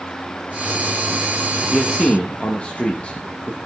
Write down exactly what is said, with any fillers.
He is seen on the street with